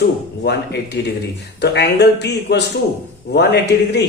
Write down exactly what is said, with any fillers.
To one eighty degree. तो angle P equals to one eighty degree